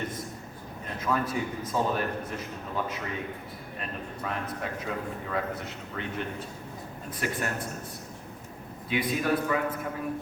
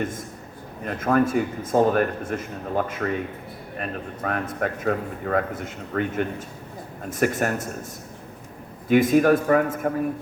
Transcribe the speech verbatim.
is, you know, trying to consolidate a position in the luxury end of the brand spectrum with your acquisition of Regent and Six Senses. Do you see those brands coming